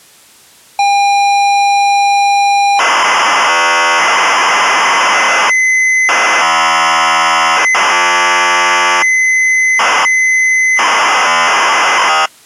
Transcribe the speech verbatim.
(no speech)